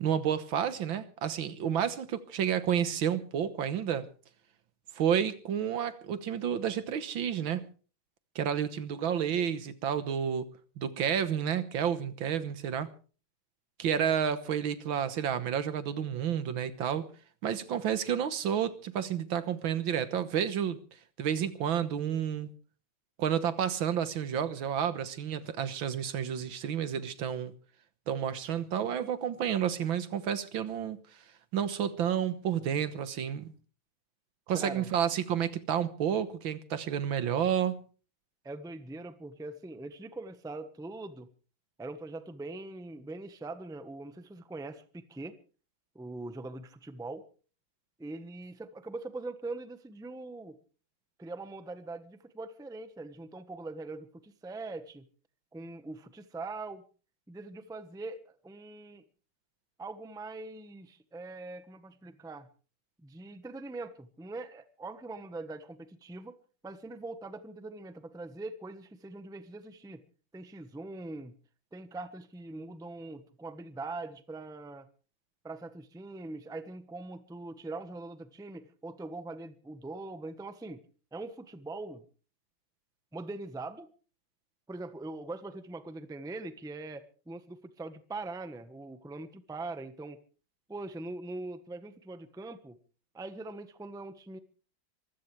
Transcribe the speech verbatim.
numa boa fase, né? Assim, o máximo que eu cheguei a conhecer um pouco ainda foi com a, o time do, da G três X, né? Que era ali o time do Gaules e tal, do, do Kevin, né? Kelvin, Kevin, será? Que era, foi eleito lá, sei lá, melhor jogador do mundo, né, e tal. Mas eu confesso que eu não sou, tipo assim, de estar acompanhando direto. Eu vejo, de vez em quando, um... Quando eu tá passando, assim, os jogos, eu abro, assim, as transmissões dos streamers, eles estão estão mostrando e tal, aí eu vou acompanhando, assim, mas confesso que eu não, não sou tão por dentro, assim. Consegue me Cara, falar, assim, como é que tá um pouco, quem é que tá chegando melhor? é doideira porque, assim, antes de começar tudo, era um projeto bem, bem nichado, né? O, não sei se você conhece o Piquet, o jogador de futebol. Ele se- acabou se aposentando e decidiu criar uma modalidade de futebol diferente, né? Ele juntou um pouco das regras do fut sete com o futsal e decidiu fazer um, algo mais, é, como eu posso explicar? De entretenimento. Não é, é óbvio que é uma modalidade competitiva, mas sempre voltada para o entretenimento, para trazer coisas que sejam divertidas de assistir. Tem X um, tem cartas que mudam com habilidades para para certos times, aí tem como tu tirar um jogador do outro time, ou teu gol valer o dobro. Então, assim, é um futebol modernizado. Por exemplo, eu gosto bastante de uma coisa que tem nele, que é o lance do futsal de parar, né? O, o cronômetro para. Então, poxa, no, no- tu vai ver um futebol de campo, aí geralmente quando é um time